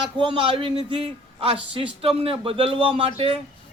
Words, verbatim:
નાખવામાં આવી નથી. આ સિસ્ટમને બદલવા માટે